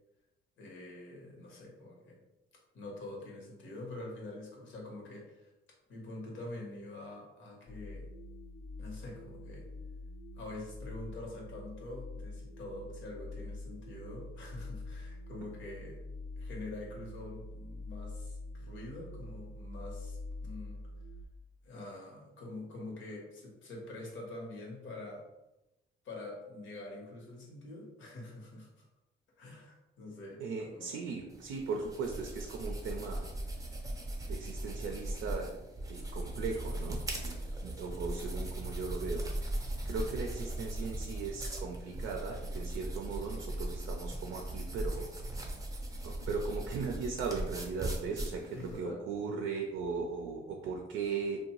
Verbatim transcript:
eh, no sé, como que no todo tiene sentido, pero al final es, co- o sea, como que mi punto también iba a que, no sé, como que a veces preguntarse tanto de si todo, si algo tiene sentido, como que genera incluso más ruido, como más, mm, ah, como, como que se, se presta también para, para negar incluso el sentido. No sé, Eh, como, sí, sí, por supuesto, es que es como un tema existencialista y complejo, ¿no? O según como yo lo veo. Creo que la existencia en sí es complicada, que en cierto modo nosotros estamos como aquí, pero, pero como que nadie sabe en realidad de eso, o sea, qué es lo que exacto. ocurre o, o, o por qué